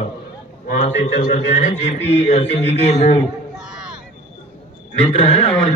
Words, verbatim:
वहां से चल कर गए हैं जेपी सिंह जी के वो मित्र हैं और